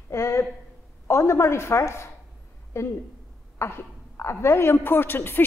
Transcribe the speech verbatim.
Uh, on the Murray Firth, in a, a very important fish